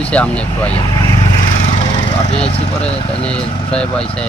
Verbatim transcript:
সামনে একটু আইয়া তো আমি আইসি করে তাই সাহেব আইসা